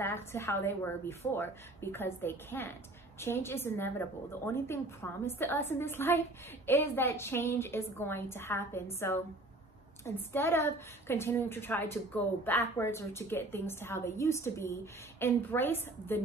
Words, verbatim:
back to how they were before, because they can't. Change is inevitable. The only thing promised to us in this life is that change is going to happen. So instead of continuing to try to go backwards or to get things to how they used to be, embrace the